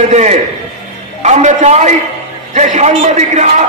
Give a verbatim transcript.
আমরা চাই যে সাংবাদিকরা